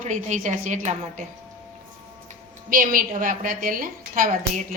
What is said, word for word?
થોડી થઈ જશે એટલા માટે બે મિનિટ હવે આપણે તેલને થવા દઈએ એટલે